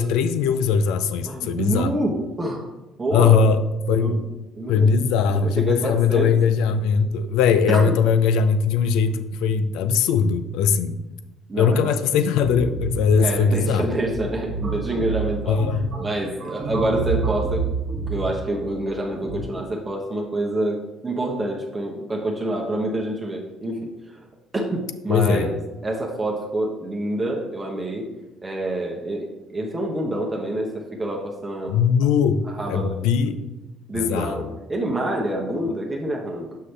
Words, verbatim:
três mil visualizações. Foi bizarro. Aham, uh, foi, foi bizarro. Chega assim, aumentou meu engajamento. Véi, ela aumentou meu engajamento de um jeito que foi absurdo, assim. Eu nunca mais postei nada, né? Mas é, foi bizarro. Deixa, né? Deixa o engajamento. Ah. Mas agora você posta, eu acho que o engajamento vai continuar, você posta uma coisa importante pra continuar, pra muita gente ver. Enfim. Mas é. Essa foto ficou linda, eu amei. É, ele tem um bundão também, né? Você fica lá postando. No, a raba. É bizarro. Ele malha a bunda, o que que ele arranca?